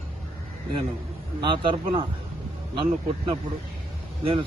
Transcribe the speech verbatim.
నేను నా తరపున నన్ను కొట్టినప్పుడు నేను